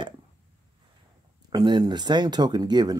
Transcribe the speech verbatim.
And then the same token given,